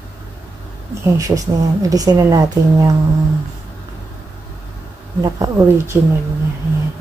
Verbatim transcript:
Yung shoes na yan. Ilisin na natin yung naka-original niya. Ayan.